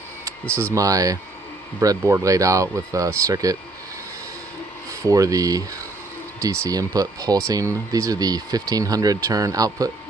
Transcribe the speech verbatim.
This is my breadboard laid out with a circuit for the D C input pulsing. These are the fifteen hundred turn output